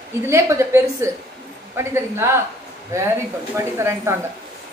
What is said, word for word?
இதுலயே கொஞ்சம் பெருசு பண்ணி தரீங்களா? வெரி குட், பண்ணி தரேன்ட்டாங்க.